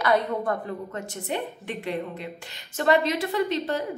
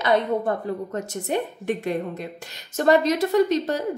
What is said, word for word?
I hope आप लोगों को अच्छे से दिख गए होंगे. So my beautiful people,